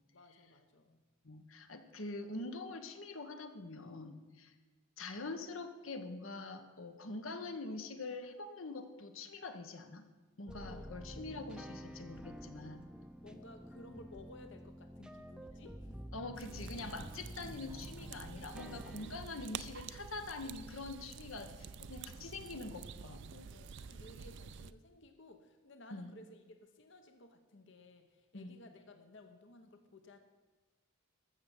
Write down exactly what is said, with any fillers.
맞아, 맞아. 어. 아 그 운동을 취미로 하다 보면 자연스럽게 뭔가 어 건강한 음식을 해 먹는 것도 취미가 되지 않아? 뭔가 그걸 어, 취미라고 할 수 있을지 모르겠지만. 뭔가 그런 걸 먹어야 될 것 같은 기분이지? 어 그치. 그냥 맛집 다니는 취미가 아니라 뭔가 건강한 음식을 찾아다니는 그런 취미가 그냥 같이 생기는 것 같더라고. 그게 같이 또 생기고, 근데 나는 그래서 음. 이게 더 시너지인 것 같은 게, 애기가 음. 내가 맨날 운동하는 걸 보자